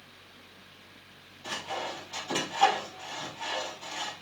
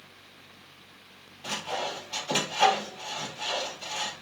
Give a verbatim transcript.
(no speech)